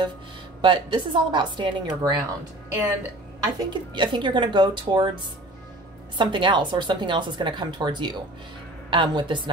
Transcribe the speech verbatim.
but this is all about standing your ground. And I think, I think you're going to go towards something else, or something else is going to come towards you um, with this